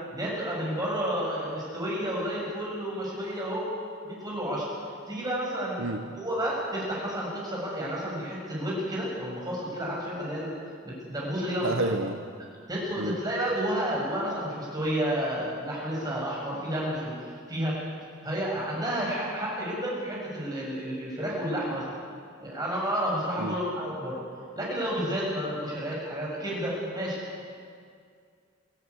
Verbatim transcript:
إن هي تبقى من برّه مستوية وزي الفل ومشوية أهو مِيّة فُل وعشرة، تيجي بقى مثلًا إمم. جوّه بقى تفتح مثلًا تكسر بقى يعني مثلًا حتّة الورك كده أو المفاصل كده عارف أنت اللي هي ال اللي الدبوسة دي لمّا بتتفتح أيوه. تدخل إمم. تلاقي بقى جواها جواها مثلًا مش مستوية، اللحم لسه أحمر، في دم في ال فيها، فهي عندها ح حق جدًا في حتّة ال ال ال الفراخ واللحمة مثلًا، أنا باعرف بصراحة إمم. آكلهم من برّه، لكن لو بالذات م مشويات حاجات كبدة ماشي.